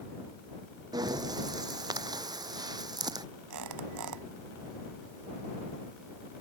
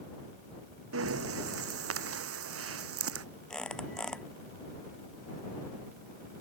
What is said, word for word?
(no speech)